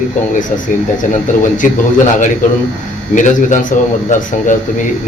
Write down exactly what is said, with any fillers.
काँग्रेस असेल, त्याच्यानंतर वंचित बहुजन आघाडीकडून मिरज विधानसभा मतदारसंघात तुम्ही